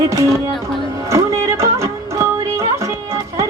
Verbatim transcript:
ফুলের